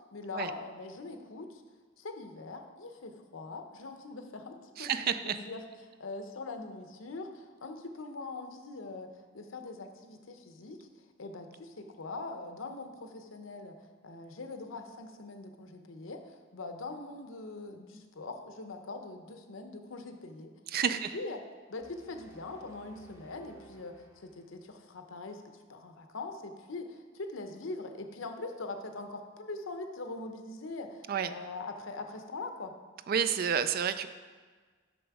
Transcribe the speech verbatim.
Mais Ouais. là, beh, je m'écoute, c'est l'hiver, il fait froid, j'ai envie de me faire un petit peu plaisir, heu, sur la nourriture, un petit peu moins envie, heu, de faire des activités physiques et bah, tu sais quoi? Heu, dans le monde professionnel, heu, j'ai le droit à cinq semaines de congés payés. Bah, dans le monde, heu, du sport, je m'accorde deux semaines de congés payés et puis, bah, tu te fais du bien pendant une semaine et puis, heu, cet été, tu referas pareil parce que tu pars en vacances et puis tu te laisses vivre et puis en plus, tu auras peut-être encore plus envie de te remobiliser, heu, Ouais. après après ce temps-là, quoi. Oui, c'est, heu, c'est vrai que